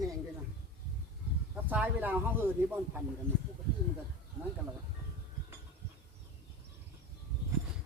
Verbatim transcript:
แห้งกันนะกับซ้ายเวลาเขาเฮือที่บอลพันกันนะพวกที่มันก็นั่นกันเลย